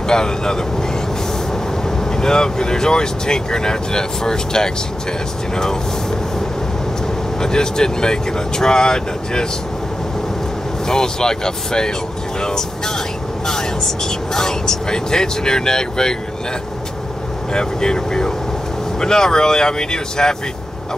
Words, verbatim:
about another week. You know, because there's always tinkering after that first taxi test, you know. I just didn't make it. I tried, and I just, it's almost like I failed, you know. Nine miles, keep right. Pay attention there, navigator, navigator Bill. But not really. I mean, he was happy.